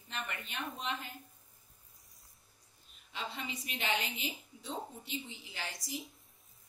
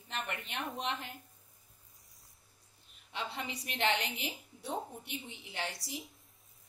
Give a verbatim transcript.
कितना बढ़िया हुआ है। अब हम इसमें डालेंगे दो कूटी हुई इलायची